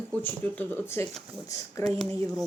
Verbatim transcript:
хочуть от, оце от з країни Європи.